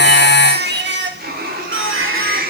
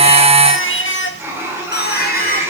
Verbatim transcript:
(no speech)